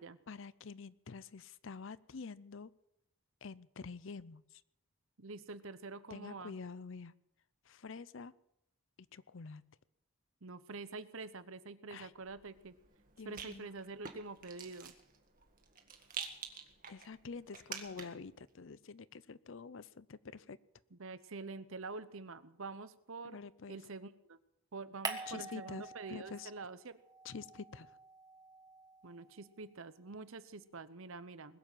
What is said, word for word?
Ya. Para que mientras está batiendo, entreguemos. Listo, el tercero, ¿cómo Tenga va? cuidado, vea. Fresa y chocolate. No, fresa y fresa, fresa y fresa. Ay, acuérdate que fresa y fresa es el último pedido. Esa cliente es como bravita, entonces tiene que ser todo bastante perfecto. Vea, excelente, la última. Vamos por vale, pues. el segundo. Por, vamos por Chispitas, el segundo pedido de este lado, ¿cierto? Chispitas. Bueno, chispitas, muchas chispas. Mira, mira.